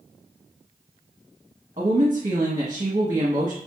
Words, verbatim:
A woman's feeling that she will be emotionally